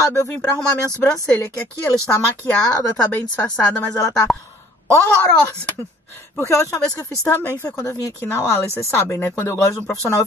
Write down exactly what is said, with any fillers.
Eu vim pra arrumar minha sobrancelha, que aqui ela está maquiada, tá bem disfarçada, mas ela tá horrorosa. Porque a última vez que eu fiz também foi quando eu vim aqui na Lala, vocês sabem, né? Quando eu gosto de um profissional,